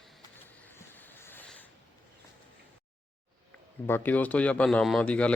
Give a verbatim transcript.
ਬਾਕੀ ਦੋਸਤੋ ਜੇ ਆਪਾਂ ਨਾਮਾਂ ਦੀ ਗੱਲ